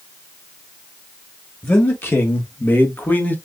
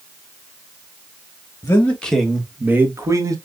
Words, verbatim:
Then the king made Queen